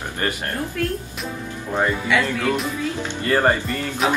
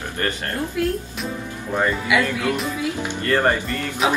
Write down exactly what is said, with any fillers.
This ain't Goofy. Like being Goofy. Goofy. Yeah, like being Goofy.